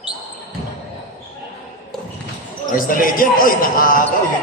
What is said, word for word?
First na medium. Oy, nakagaw.